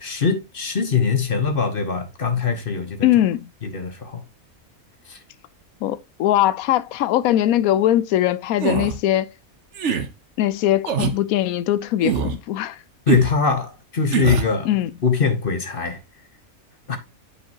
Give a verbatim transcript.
十十几年前了吧，对吧？刚开始有机在中国嗯，系列的时候，我哇，他他，我感觉那个温子仁拍的那些那些恐怖电影都特别恐怖。对，他就是一个嗯，图片鬼才。